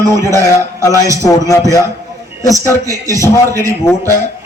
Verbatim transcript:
ਨੂੰ ਜਿਹੜਾ ਅਲਾਈਅੰਸ ਤੋੜਨਾ ਪਿਆ। ਇਸ ਕਰਕੇ ਇਸ ਵਾਰ ਜਿਹੜੀ ਵੋਟ ਹੈ